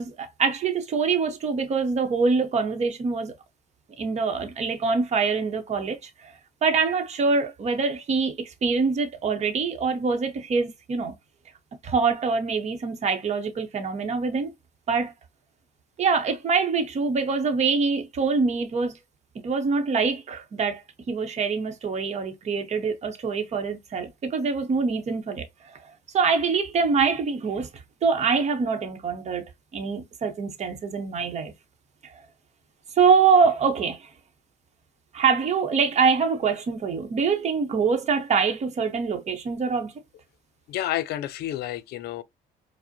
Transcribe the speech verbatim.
Actually, the story was true because the whole conversation was in the like on fire in the college. But I'm not sure whether he experienced it already, or was it his, you know, thought, or maybe some psychological phenomena within. But yeah, it might be true because the way he told me, it was it was not like that he was sharing a story or he created a story for himself, because there was no reason for it. So I believe there might be ghosts, though I have not encountered any such instances in my life. So okay, have you, like, I have a question for you. Do you think ghosts are tied to certain locations or objects? Yeah, I kind of feel like, you know.